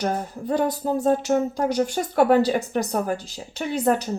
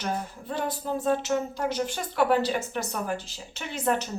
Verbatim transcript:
jeszcze wyrosną zaczyn, także wszystko będzie ekspresowe dzisiaj, czyli zaczynamy.